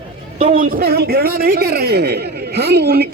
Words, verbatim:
तो उनसे हम घृणा नहीं कर रहे हैं, हम उनके